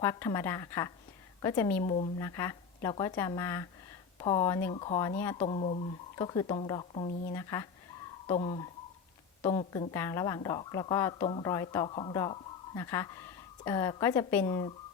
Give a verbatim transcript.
ควักธรรมดาค่ะก็จะมีมุมนะคะเราก็จะมาพอหนึ่งคอเนี่ยตรงมุมก็คือตรงดอกตรงนี้นะคะตรงตรงกึ่งกลางระหว่างดอกแล้วก็ตรงรอยต่อของดอกนะคะเอ่อก็จะเป็น